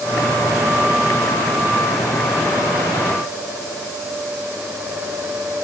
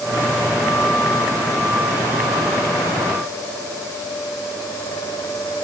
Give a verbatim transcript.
(no speech)